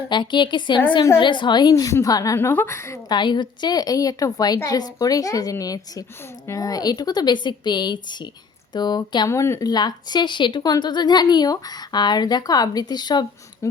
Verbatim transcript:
একই একই same same dress হয়নি বানানো, তাই হচ্ছে এই একটা হোয়াইট ড্রেস পরেই সেজে নিয়েছি। এটুকু তো বেসিক পেয়েছি, তো কেমন লাগছে সেটুকু অন্তত জানিও। আর দেখো আবৃত্তির সব